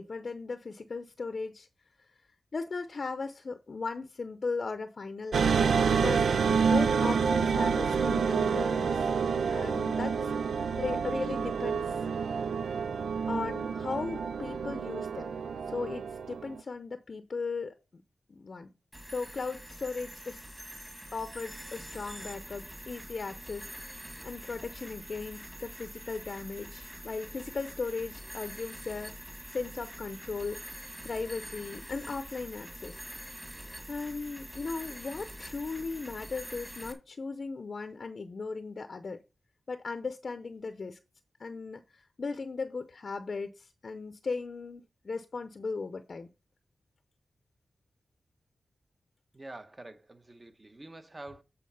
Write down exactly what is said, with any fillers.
safer than the physical storage does not have a s- one simple or a final answer because both options have its own drawbacks, and that's re- really depends on how people use them. So it depends on the people one. So cloud storage is offers a strong backup, easy access, and protection against the physical damage, while physical storage uh, gives a sense of control, privacy, and offline access. And you know what truly matters is not choosing one and ignoring the other, but understanding the risks and building the good habits and staying responsible over time. Yeah, correct. Absolutely. We must have